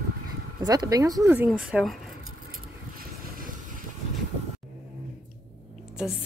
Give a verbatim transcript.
Mas ó, tá bem azulzinho o céu.